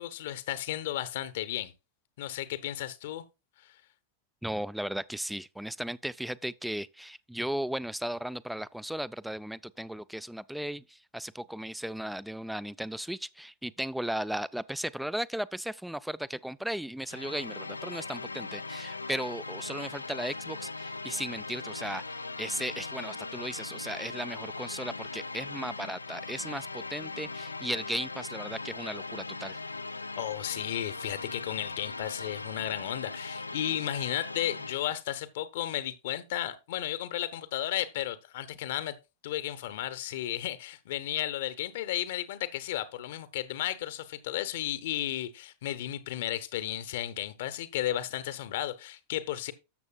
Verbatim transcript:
Xbox lo está haciendo bastante bien. No sé qué piensas tú. No, la verdad que sí. Honestamente, fíjate que yo, bueno, he estado ahorrando para las consolas, ¿verdad? De momento tengo lo que es una Play. Hace poco me hice una de una Nintendo Switch y tengo la, la, la P C. Pero la verdad que la P C fue una oferta que compré y, y me salió gamer, ¿verdad? Pero no es tan potente. Pero solo me falta la Xbox y sin mentirte, o sea, ese es, bueno, hasta tú lo dices, o sea, es la mejor consola porque es más barata, es más potente y el Game Pass, la verdad que es una locura total. Oh, sí, fíjate que con el Game Pass es una gran onda. Y imagínate, yo hasta hace poco me di cuenta, bueno, yo compré la computadora, eh, pero antes que nada me tuve que informar si venía lo del Game Pass, y de ahí me di cuenta que sí, va, por lo mismo que es de Microsoft y todo eso, y, y me di mi primera experiencia en Game Pass y quedé bastante asombrado. Que por cierto,